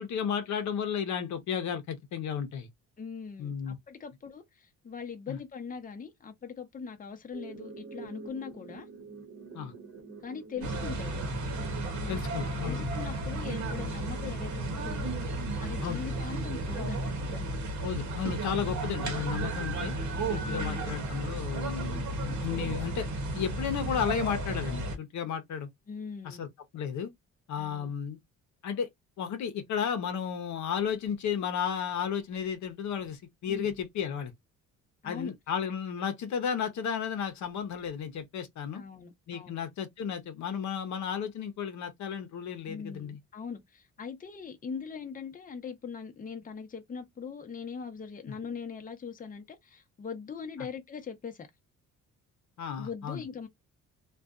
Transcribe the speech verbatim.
సూటిగా మాట్లాడడం వల్ల ఇలాంటి ఉపయోగాలు ఖచ్చితంగా ఉంటాయి. హ్మ్. హ్మ్. అప్పటికప్పుడు వాళ్ళు ఆ! ఇబ్బంది పడినా గాని, అప్పటికప్పుడు నాకవసరం లేదు ఇట్లా అనుకున్నా కూడా ఆ! కానీ తెలుసుకుంటారు. తెలుసుకుంటాం. అవును. తెలుసుకున్నప్పుడు ఏర్పడే నమ్మకం ఏదైతే ఉంటుందో, అది అవును. జీవితాంతం పోదండి. అవును. అవును. చాలా గొప్పదండి. మన నమ్మకం ఉంటే సూటిగా మాట్లాడటంలో ఇన్ని అంటే ఎప్పుడైనా కూడా అలాగే మాట్లాడాలండి. సూటిగా మాట్లాడడం హ్మ్. అసలు తప్పులేదు. ఆహ్, హ్మ్. హ్మ్, అంటే ఒకటి ఇక్కడ మనం ఆలోచించే మన ఆలోచన ఏదైతే ఉంటుందో వాళ్ళకి సి హ్మ్. క్లియర్‌గా చెప్పియాలి వాళ్ళకి. అది అవును. ఆళ్ళకి నచ్చుతదా? నచ్చదా? అనేది నాకు సంబంధం లేదు. నేను చెప్పేస్తాను. అవును. నీకు అవును. నచ్చొచ్చు, నచ్చ మన మన మన ఆలోచన ఇంకోళ్ళకి నచ్చాలని రూల్ ఏం లేదు హ్మ్. కదండీ! అవును. అయితే ఇందులో ఏంటంటే, అంటే ఇప్పుడు నన్ నేను తనకి చెప్పినప్పుడు నేనేం అబ్జర్వ్ చే హ్మ్. నన్ను నేను ఎలా చూసానంటే, వద్దు అని ఆ! డైరెక్ట్‌గా చెప్పేసా. ఆ! వద్దు అవును. ఇంక